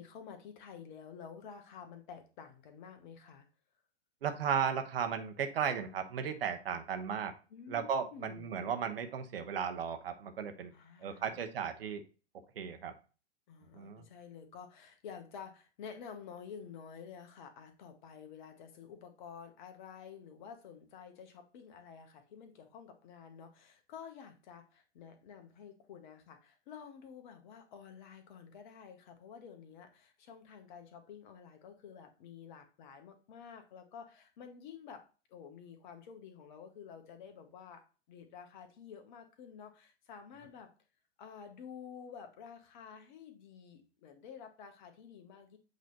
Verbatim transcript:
เข้ามาที่ไทยแล้ว แล้วราคามันแตกต่างกันมากไหมคะ? ราคา ราคามันใกล้ ๆ กันครับ ไม่ได้แตกต่างกันมาก อืแล้วก็มันม เหมือนว่า มันไม่ต้องเสียเวลารอครับ มันก็เลยเป็น อเอ่อ ค่าใช้า จ่ายที่โอเคครับ อ๋อ อือฮึ ใช่เลย ก็อยากจะแนะนำเนาะ อย่างน้อยเลยอะค่ะ อา ต่อไปเวลาจะซื้ออุปกรณ์อะไร หรือว่าสนใจจะชอปปิงอะไรอะค่ะ ที่มันเกี่ยวข้องกับงานเนาะ ก็อยากจะแนะนำให้คุณอะค่ะ ลองดูแบบว่าออนไลน์ก่อนก็ได้ค่ะ เพราะว่าเดี๋ยวเนี้ยช่องทางการชอปปิงออนไลน์ ก็คือแบบมีหลากหลายมาก ๆ แล้วก็มันยิ่งแบบ โอ้โฮ มีความโชคดีของเรา ก็คือเราจะได้แบบว่าเรตราคาที่เยอะมากขึ้นเนาะ สามารถแบบ อ่า ดูแบบราคาให้ดี เหมือนได้รับราคาที่ดีมากยิ่ง